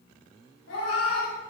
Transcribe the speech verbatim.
(no speech)